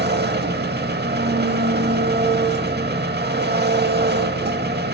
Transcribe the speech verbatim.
(no speech)